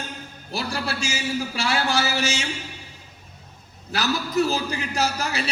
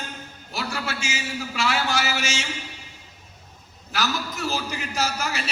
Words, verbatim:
voter പട്ടികയിൽ നിന്ന് പ്രായമായവരെയും നമുക്ക് വോട്ട് കിട്ടാത്ത